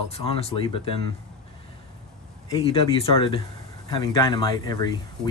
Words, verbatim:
honestly, but then A E W started having Dynamite every week.